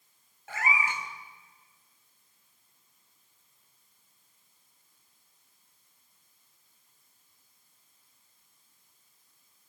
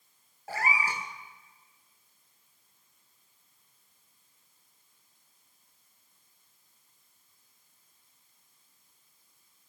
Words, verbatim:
(no speech)